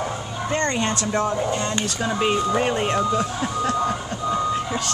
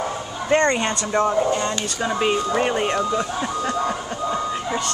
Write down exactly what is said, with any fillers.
Very handsome dog, and he's going to be really a good